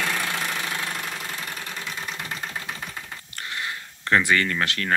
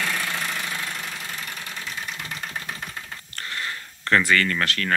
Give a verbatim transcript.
Können sehen, die Maschine